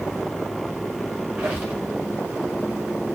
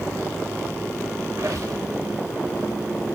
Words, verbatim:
(no speech)